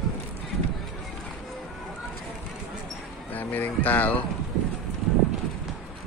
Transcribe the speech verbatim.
Dami ring tao.